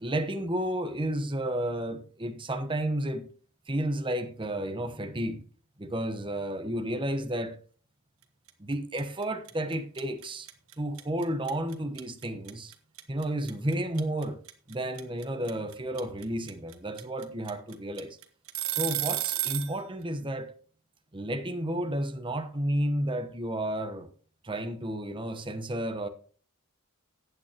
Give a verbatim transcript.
letting go is uh, it sometimes it feels like uh, you know fatigue, because uh, you realize that the effort that it takes to hold on to these things, you know is way more than you know the fear of releasing them. That's what you have to realize. So what's important is that letting go does not mean that you are trying to you know censor or